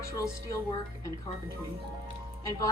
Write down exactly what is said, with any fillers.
structural steelwork and carpentry, and